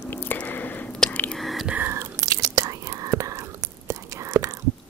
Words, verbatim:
Diana, Diana, Diana.